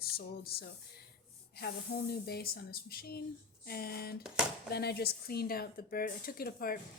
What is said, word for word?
sold. So have a whole new base on this machine. And then I just cleaned out the bird. I took it apart,